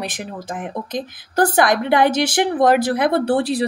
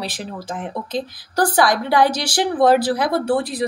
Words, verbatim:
Formation होता है। Okay, तो हाइब्रिडाइजेशन वर्ड जो है वो दो चीज़ों